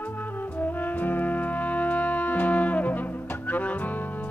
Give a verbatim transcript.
(no speech)